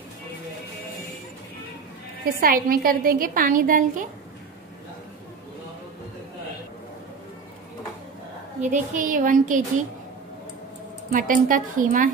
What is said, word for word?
फिर साइड में कर देंगे पानी डाल के। ये देखिए, ये वन केजी मटन का कीमा है।